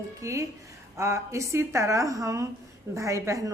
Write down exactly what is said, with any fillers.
कि इसी तरह हम भाई बहनों